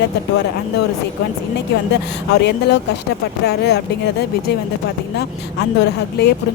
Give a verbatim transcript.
தட்டுவார் அந்த ஒரு சீக்வன்ஸ். இன்றைக்கி வந்து அவர் எந்தளவுக்கு கஷ்டப்படுறாரு அப்படிங்கிறத விஜய் வந்து பார்த்திங்கன்னா அந்த ஒரு ஹக்லேயே புரிஞ்சு